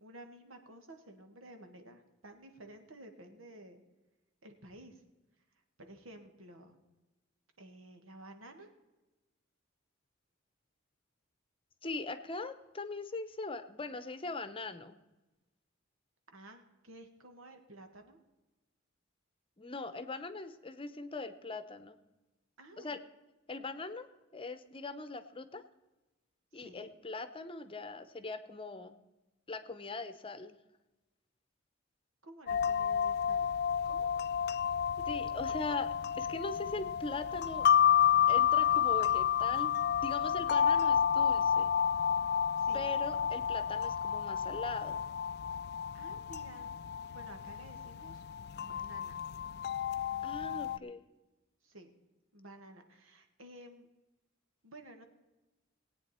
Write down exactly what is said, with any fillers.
una misma cosa se nombre de maneras tan diferentes depende del país. Por ejemplo, eh, la banana, Sí, acá también se dice, ba- bueno, se dice banano. ah, que es como el plátano. No, el banano es, es distinto del plátano. O sea, Ah, el banano es, digamos, la fruta y el sí. plátano ya sería como la comida de sal. ¿Cómo la comida de sal? ¿Cómo? Sí, o sea, es que no sé si el plátano entra como vegetal. Digamos, el banano es dulce, Sí. pero el plátano es como más salado. Ah, mira. Bueno, acá le decimos banana. Ah, ok. Sí, banana. Em, bueno, no.